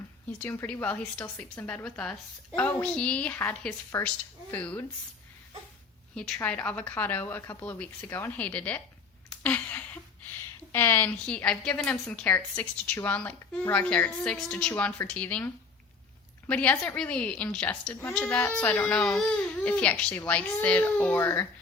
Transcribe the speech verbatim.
He's doing pretty well. He still sleeps in bed with us. Oh, he had his first foods. He tried avocado a couple of weeks ago and hated it. And he, I've given him some carrot sticks to chew on, like raw carrot sticks to chew on for teething. But he hasn't really ingested much of that, so I don't know if he actually likes it or